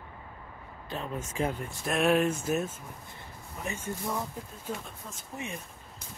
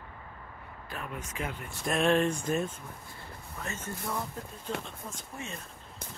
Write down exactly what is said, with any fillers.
That was Kevin's. There is this one. Why is it not? But it's a fuera.